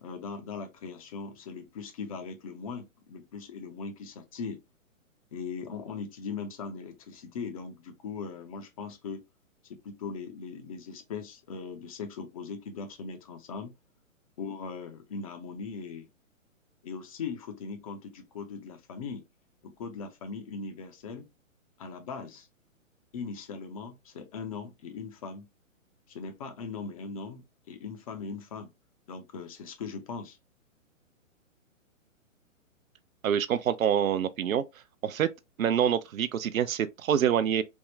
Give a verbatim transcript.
euh, dans, dans la création, c'est le plus qui va avec le moins, le plus et le moins qui s'attirent. Et on, on étudie même ça en électricité. Et donc, du coup, euh, moi, je pense que c'est plutôt les, les, les espèces euh, de sexe opposé qui doivent se mettre ensemble pour euh, une harmonie. Et, et aussi, il faut tenir compte du code de la famille. Le code de la famille universelle, à la base, initialement, c'est un homme et une femme. Ce n'est pas un homme et un homme et une femme et une femme. Donc, euh, c'est ce que je pense. Ah oui, je comprends ton opinion. En fait, maintenant, notre vie quotidienne s'est trop éloignée